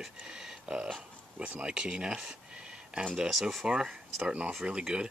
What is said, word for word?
uh, with my K N F, and uh, so far starting off really good.